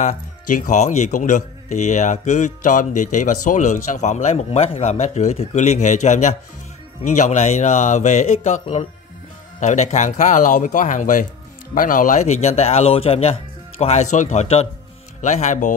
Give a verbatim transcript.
chuyển khoản gì cũng được, thì cứ cho em địa chỉ và số lượng sản phẩm lấy một mét hay là mét rưỡi thì cứ liên hệ cho em nha. Những dòng này về ít có, tại đặt hàng khá là lâu mới có hàng về. Bác nào lấy thì nhanh tay alo cho em nha, có hai số điện thoại trên. Lấy hai bộ